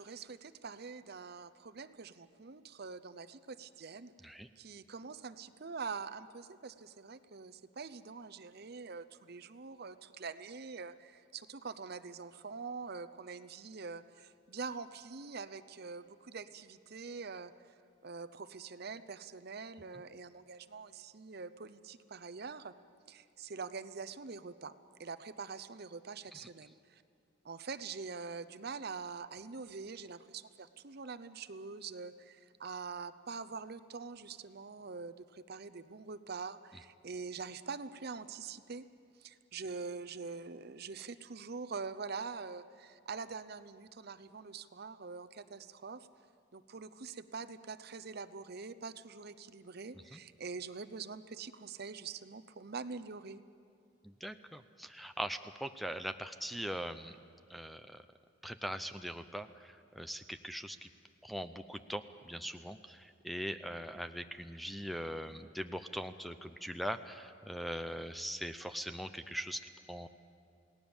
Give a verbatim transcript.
J'aurais souhaité te parler d'un problème que je rencontre euh, dans ma vie quotidienne, Oui, qui commence un petit peu à, à me peser parce que c'est vrai que c'est pas évident à gérer euh, tous les jours, euh, toute l'année, euh, surtout quand on a des enfants, euh, qu'on a une vie euh, bien remplie avec euh, beaucoup d'activités euh, euh, professionnelles, personnelles euh, et un engagement aussi euh, politique par ailleurs. C'est l'organisation des repas et la préparation des repas chaque semaine. En fait, j'ai euh, du mal à, à innover, j'ai l'impression de faire toujours la même chose, euh, à pas avoir le temps justement euh, de préparer des bons repas et j'arrive pas non plus à anticiper. Je, je, je fais toujours, euh, voilà, euh, à la dernière minute en arrivant le soir euh, en catastrophe. Donc pour le coup, c'est pas des plats très élaborés, pas toujours équilibrés et j'aurais besoin de petits conseils justement pour m'améliorer. d'accord. Alors je comprends que la la partie, hem, heu, préparation des repas, heu, c'est quelque chose qui prend beaucoup de temps, bien souvent et heu, avec une vie, hem, débordante comme tu l'as, heu, c'est forcément quelque chose qui prend